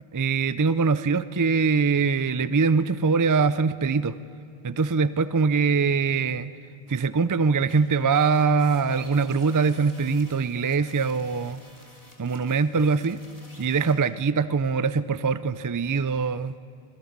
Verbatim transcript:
Eh, tengo conocidos que le piden muchos favores a San Expedito. Entonces después como que si se cumple como que la gente va a alguna gruta de San Expedito, iglesia o, o monumento, algo así, y deja plaquitas como gracias por favor concedido.